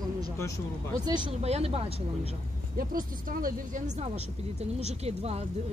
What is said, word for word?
ножа. Той, що в рубашці. Оцей, що в рубашці, я не бачила ножа. Я просто стала, я не знала, що підійти. Ну, мужики два